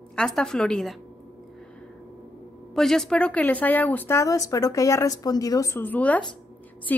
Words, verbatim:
hasta Florida. Pues yo espero que les haya gustado, espero que haya respondido sus dudas. Si